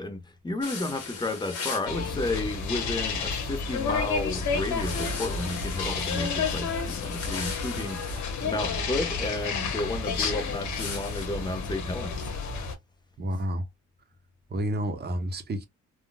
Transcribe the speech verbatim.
And you really don't have to drive that far. I would say within a fifty mile radius of Portland, you can hit all the major sites, including Mount Hood and the one that blew up not too long ago, Mount Saint Helens. Wow. Well, you know, um, speak.